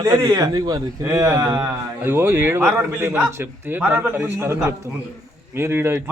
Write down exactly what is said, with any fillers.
చెప్తే పరిష్కారం చెప్తుంది మీరు